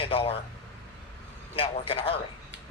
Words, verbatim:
dollar network in a hurry.